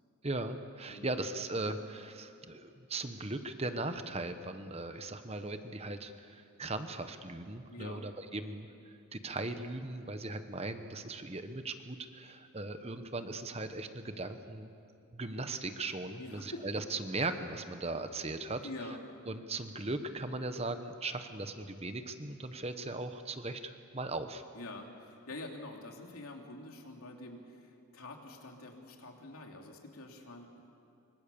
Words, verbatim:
Ja. Ja, das ist, äh, äh, zum Glück der Nachteil von, äh, ich sage mal, Leuten, die halt krampfhaft lügen, ne, Ja. oder bei jedem Detail lügen, weil sie halt meinen, das ist für ihr Image gut. Äh, irgendwann ist es halt echt 'ne Gedankengymnastik schon, ne, Ja. sich all das zu merken, was man da erzählt hat. Ja. Und zum Glück kann man ja sagen, schaffen das nur die wenigsten und dann fällt's ja auch zu Recht mal auf. Ja. Ja, ja, genau. Da sind wir ja im Grunde schon bei dem Tatbestand der Hochstapelei. Also, es gibt ja schon